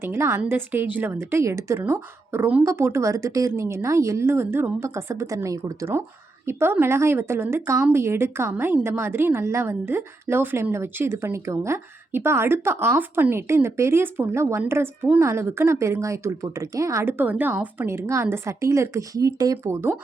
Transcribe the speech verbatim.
பார்த்தீங்களா, அந்த ஸ்டேஜில் வந்துட்டு எடுத்துடணும். ரொம்ப போட்டு வறுத்துட்டே இருந்தீங்கன்னா எள்ளு வந்து ரொம்ப கசப்பு தன்மையை கொடுத்துரும். இப்போ மிளகாய் வத்தல் வந்து காம்பு எடுக்காமல் இந்த மாதிரி நல்லா வந்து லோ ஃப்ளேமில் வச்சு இது பண்ணிக்கோங்க. இப்போ அடுப்பை ஆஃப் பண்ணிவிட்டு இந்த பெரிய ஸ்பூனில் ஒன்றரை ஸ்பூன் அளவுக்கு நான் பெருங்காயத்தூள் போட்டிருக்கேன். அடுப்பை வந்து ஆஃப் பண்ணிடுங்க. அந்த சட்டியில் இருக்க ஹீட்டே போதும்.